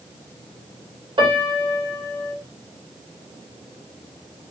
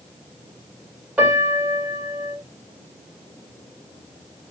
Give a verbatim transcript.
(no speech)